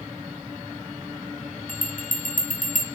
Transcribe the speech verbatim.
(no speech)